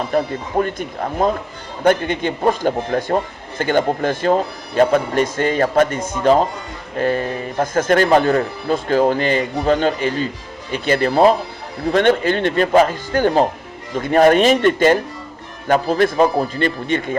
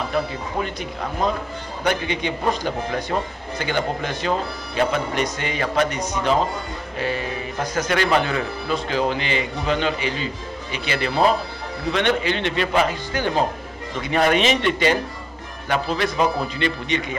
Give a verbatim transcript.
En tant que politique, à moins qui est proche de la population, c'est que la population, il n'y a pas de blessés, il n'y a pas d'incidents, parce que ça serait malheureux lorsqu'on est gouverneur élu et qu'il y a des morts. Le gouverneur élu ne vient pas ressusciter les morts. Donc il n'y a rien de tel. La province va continuer pour dire qu'il y a